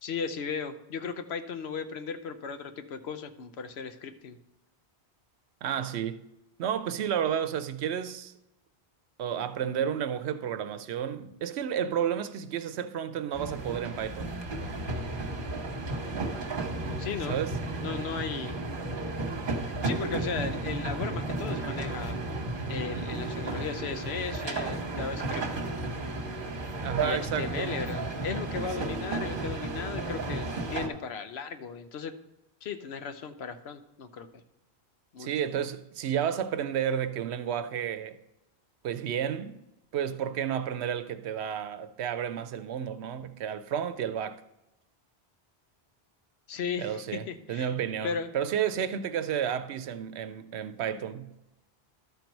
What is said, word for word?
Sí, así veo. Yo creo que Python lo voy a aprender, pero para otro tipo de cosas, como para hacer scripting. Ah, sí. No, pues sí, la verdad, o sea, si quieres o, aprender un lenguaje de programación, es que el, el problema es que si quieres hacer frontend no vas a poder en Python, Sí, ¿no? ¿sabes? No, no hay. Sí, porque, o sea, el, ahora más que todo se maneja eh, en las tecnologías C S S, JavaScript y Ah, exacto. H T M L, ¿verdad? Es lo que va a dominar, es lo que ha dominado y creo que viene para largo. Entonces, sí, tenés razón, para front, no creo que Sí, mucho. entonces, si ya vas a aprender de que un lenguaje, pues bien, pues ¿por qué no aprender el que te da, te abre más el mundo, ¿no? De que al front y al back. Sí, Pero sí, es mi opinión. pero Pero sí, sí hay gente que hace A P Is en, en, en Python.